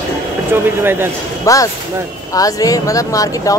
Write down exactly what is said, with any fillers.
चौबीस रुपए दस बस बस आज रे मतलब मार्केट डाउन